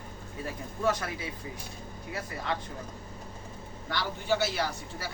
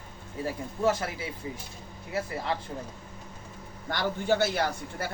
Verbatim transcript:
এই দেখেন পুরো শাড়িটাই ফ্রেশ, ঠিক আছে, আটশো টাকা। আরো দুই জায়গায় ইয়ে আছে, একটু দেখা